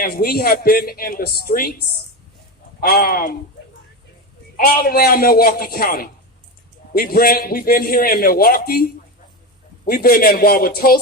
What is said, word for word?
And we have been in the streets um, all around Milwaukee County. We've been, we've been here in Milwaukee. We've been in Wauwatosa.